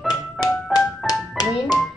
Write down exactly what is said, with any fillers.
Green.